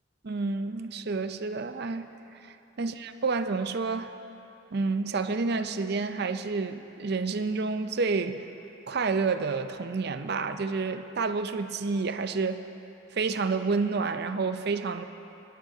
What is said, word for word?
嗯，是的，是的，哎，但是不管怎么说，嗯，小学那段时间还是人生中最快乐的童年吧，就是大多数记忆还是非常的温暖，然后非常